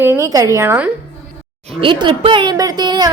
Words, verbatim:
കഴിഞ്ഞ് കഴിയണം. ഈ ട്രിപ്പ് കഴിയുമ്പോഴത്തേന്